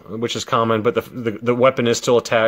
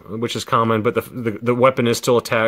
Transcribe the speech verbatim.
which is common, but the, the, the weapon is still attached